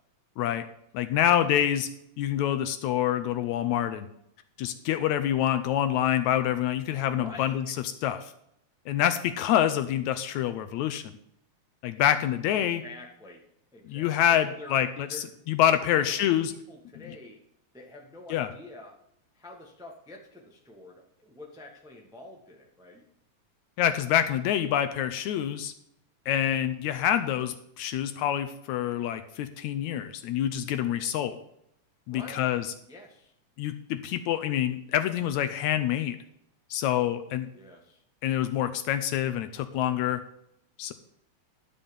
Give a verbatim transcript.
right? Like nowadays, you can go to the store, go to Walmart, and just get whatever you want, go online, buy whatever you want. You could have an Right. abundance of stuff. And that's because of the Industrial Revolution. Like back in the day, Exactly, you exactly. And had, there like, and let's there's you bought a pair of there's shoes. people y- today that have no Yeah. idea how the stuff gets to the store, what's actually involved in it, right? Yeah, because back in the day, you buy a pair of shoes and you had those shoes probably for like fifteen years and you would just get them resold Right. because Yes. you, the people, I mean, everything was like handmade. So, and, Yes. and it was more expensive and it took longer. So,